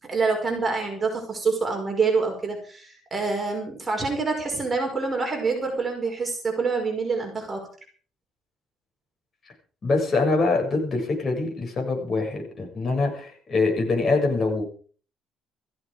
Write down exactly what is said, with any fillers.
إلا لو كان بقى يعني ده تخصُّصه أو مجاله أو كده. آمم، فعشان كده تحس إن دايمًا كل ما الواحد بيكبر كل ما بيحس كل ما بيميل للأنتخة أكتر. بس أنا بقى ضد الفكرة دي لسبب واحد، إن أنا آآ البني آدم لو